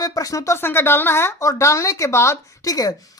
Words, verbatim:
प्रश्नोत्तर संख्या डालना है और डालने के बाद ठीक है